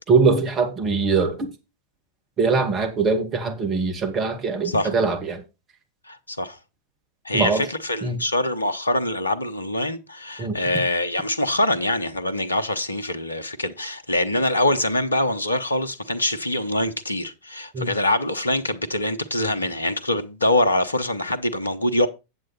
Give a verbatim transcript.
طول ما في حد بي... بيلعب معاك ودايما في حد بيشجعك يعني صح هتلعب يعني. صح. ما هي اعرفش. الفكرة في مم. انتشار مؤخرا الالعاب الاونلاين. مم. آه يعني مش مؤخرا، يعني احنا بقى نيجي 10 سنين في ال- في كده. لان انا الاول زمان بقى وانا صغير خالص ما كانش فيه اونلاين كتير. فكانت مم. الالعاب الاوفلاين كانت بتلاقي انت بتزهق منها، يعني انت كنت بتدور على فرصة ان حد يبقى موجود يقعد